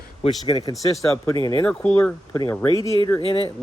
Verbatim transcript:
which is going to consist of putting an intercooler, putting a radiator in it,